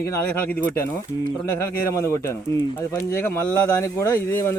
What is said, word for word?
నాలుగు ఎకరాలకి ఇది కొట్టాను, రెండు ఎకరాలకి వేరే మందు కొట్టాను, అది పని చేయక మళ్ళా దానికి కూడా ఇదే మందు